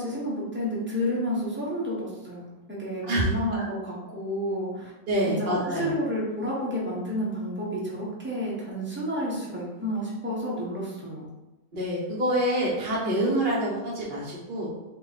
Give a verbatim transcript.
생각 못 했는데 들으면서 소름 돋았어요. 되게 민망할 것 같고 네 진짜 맞아요. 스스로를 돌아보게 만드는 방법이 저렇게 단순할 수가 있구나 싶어서 놀랐어요. 네. 그거에 다 대응을 하려고 하지 마시고